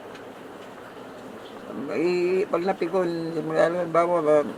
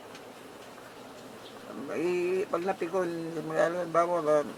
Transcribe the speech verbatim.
May, pag napikon, simula naman ba mo,